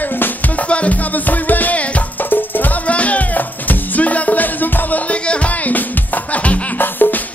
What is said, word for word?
Miss Buttercup and Sweet Red. All right. Two young ladies from over Lincoln Heights.